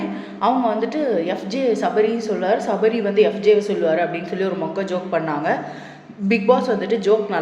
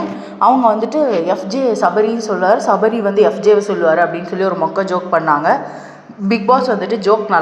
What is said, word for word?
அவங்க வந்துட்டு எஃப்ஜே சபரி சொல்லுவார், சபரி வந்து எஃப்ஜேவை சொல்லுவார் அப்படின்னு சொல்லி ஒரு மொக்க ஜோக் பண்ணாங்க. பிக் பாஸ் வந்துட்டு ஜோக்